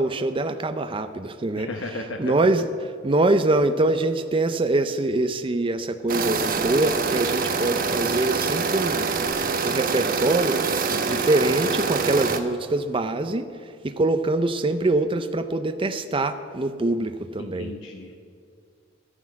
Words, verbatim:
o show dela acaba rápido, né? nós, nós não, então a gente tem essa, essa, esse, essa coisa boa, porque a gente pode fazer sempre um, um repertório diferente com aquelas músicas base e colocando sempre outras para poder testar no público também.